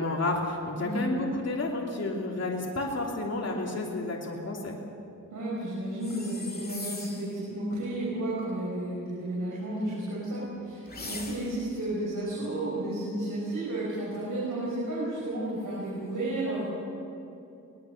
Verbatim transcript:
rare. Donc il y a quand même beaucoup d'élèves hein, qui ne réalisent pas forcément la richesse des accents français. Ouais, puis j'imagine que ça peut générer des mots-clés ou quoi, comme des déménagements, des choses comme ça. Est-ce qu'il existe des assos ou des initiatives qui interviennent dans les écoles justement pour faire découvrir